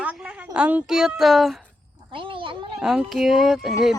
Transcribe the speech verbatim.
Ang cute oh. Okay na yan mo rin. Ang cute.